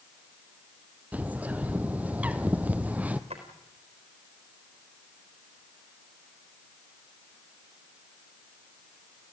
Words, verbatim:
(no speech)